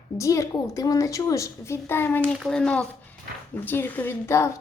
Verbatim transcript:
Дірку, ти мене чуєш? Віддай мені клинок. Дірку віддав,